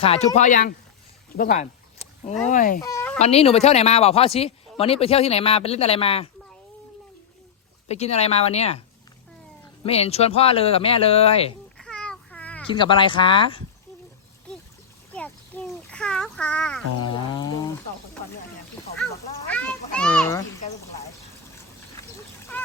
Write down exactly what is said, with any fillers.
ขาชุบพ่อยังชุบพ่อก่อนโอ้ยวันนี้หนูไปเที่ยวไหนมาบอกพ่อสิวันนี้ไปเที่ยวที่ไหนมาไปเล่นอะไรมาไปกินอะไรมาวันนี้ไม่เห็นชวนพ่อเลยกับแม่เลยข้าวค่ะกินกับอะไรคะกินอยากกินข้าวค่ะอ๋อเออ